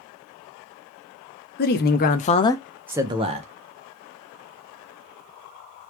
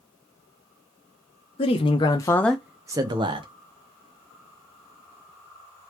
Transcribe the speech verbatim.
"Good evening, grandfather," said the lad.